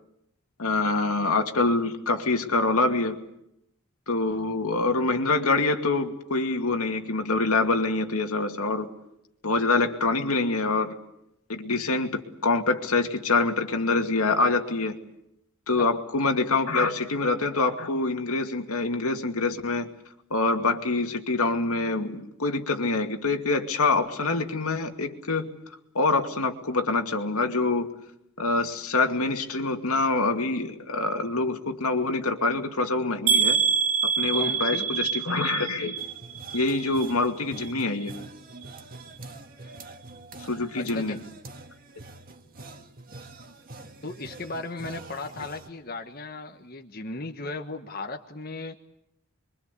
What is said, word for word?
आजकल काफी इसका रौला भी है। तो और महिंद्रा की गाड़ी है तो कोई वो नहीं है कि मतलब रिलायबल नहीं है तो ऐसा वैसा, और बहुत ज़्यादा इलेक्ट्रॉनिक भी नहीं है, और एक डिसेंट कॉम्पैक्ट साइज की चार मीटर के अंदर ये आ, आ जाती है। तो आपको मैं देखा हूँ कि आप सिटी में रहते हैं तो आपको इनग्रेस इनग्रेस इनग्रेस में और बाकी सिटी राउंड में कोई दिक्कत नहीं आएगी, तो एक अच्छा ऑप्शन है। लेकिन मैं एक और ऑप्शन आपको बताना चाहूँगा जो अ, शायद मेन स्ट्रीम में उतना अभी अ, लोग उसको उतना वो नहीं कर पा रहे क्योंकि थोड़ा सा वो महंगी है, अपने वो कौन प्राइस सी? को जस्टिफाई नहीं करते। यही जो मारुति की जिम्नी आई है, सुजुकी अच्छा अच्छा। जिम्नी। तो इसके बारे में मैंने पढ़ा था, हालांकि ये गाड़ियां, ये जिमनी जो है वो भारत में